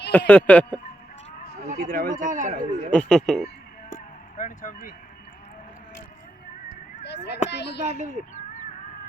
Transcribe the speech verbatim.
अंकित रावल छक्का छब्बीस